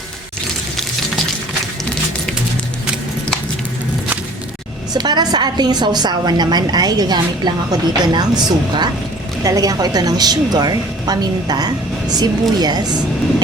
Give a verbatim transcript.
So para sa ating sausawan naman ay gagamit lang ako dito ng suka. Lalagyan ko ito ng sugar, paminta, sibuyas,